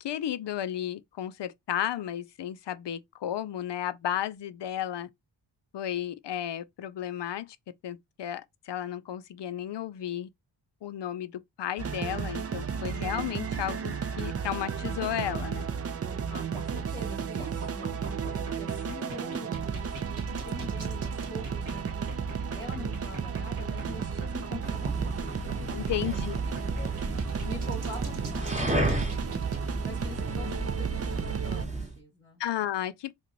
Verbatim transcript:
querido ali consertar, mas sem saber como, né, a base dela foi, eh, problemática, tanto que a se ela não conseguia nem ouvir o nome do pai dela, então foi realmente algo que traumatizou ela, né. Ah, com certeza, pegar uma situação de família assim, né, que tem diversas coisas, né, ela não falava nada, mas as pessoas me contavam Entendi. me contavam mas por isso que eu gosto muito de né. Ah, que